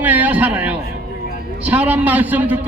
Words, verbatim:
해야 살아요. 사람 말씀 듣고